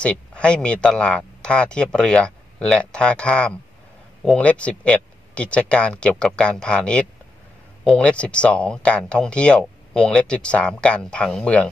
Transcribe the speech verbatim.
สิบให้มีตลาดท่าเทียบเรือและท่าข้ามวงเล็บสิบเอ็ดกิจการเกี่ยวกับการพาณิชย์วงเล็บสิบสองการท่องเที่ยววงเล็บสิบสามการผังเมือง